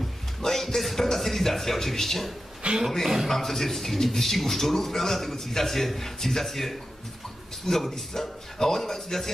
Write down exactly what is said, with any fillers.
No i to jest pewna cywilizacja oczywiście, bo my mamy coś z tych wyścigów szczurów, prawda, tego cywilizację, cywilizację współzawodnictwa, a oni mają cywilizację